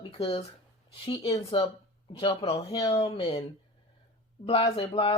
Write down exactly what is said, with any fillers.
because she ends up jumping on him and blah, blah, blah.